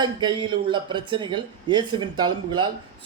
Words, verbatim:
கையில் உள்ள பிரச்சனைகள் இயேசுவின் தழும்புகளால்